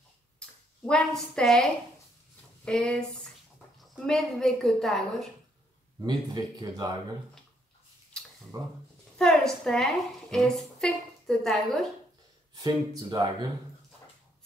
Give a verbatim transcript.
Wednesday is miðvikudagur. Miðvikudagur. Bra. Thursday is fimmtudagur. Fimmtudagur.